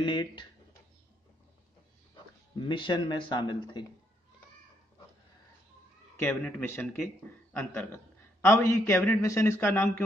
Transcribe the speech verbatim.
Unit mission में शामिल थे, कैबिनेट मिशन के अंतर्गत। अब ये कैबिनेट मिशन, इसका नाम क्यों